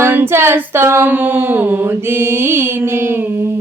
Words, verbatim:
পঞ্চাশতম দিনে